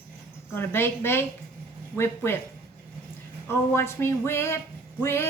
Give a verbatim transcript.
Gonna bake, bake, whip, whip. Oh, watch me whip, whip.